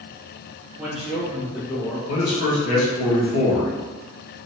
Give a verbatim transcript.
When she opened the door, let us first ask for reform.